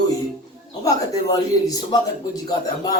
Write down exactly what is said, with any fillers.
Oye, on va que te marier, ils sont pas que pour dire quand t'as mal.